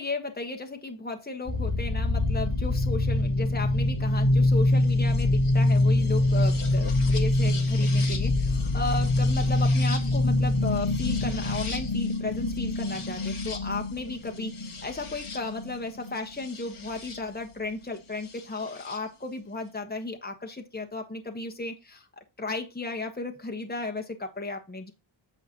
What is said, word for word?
ये बताइए जैसे कि बहुत से लोग होते हैं ना मतलब जो सोशल मी जैसे आपने भी कहा जो सोशल मीडिया में दिखता है वही लोग अ, क क्रेज़ है खरीदने के लिए। अ, कब मतलब अपने आप को मतलब अ, फ़ील करना ऑनलाइन फ़ील प्रेज़ेंस फ़ील करना चाहते हैं। तो आपने भी कभी ऐसा कोई क मतलब ऐसा फ़ैशन जो बहुत ही ज़्यादा ट्रेंड चल ट्रेंड पे था और आपको भी बहुत ज़्यादा ही आकर्षित किया तो आपने कभी उसे अ, ट्राई किया या फिर खरीदा है वैसे कपड़े आपने? जी।